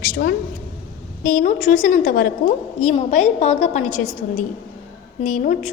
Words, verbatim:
Next one, నేను చూసినంత వరకు ఈ మొబైల్ బాగా పనిచేస్తుంది. నేను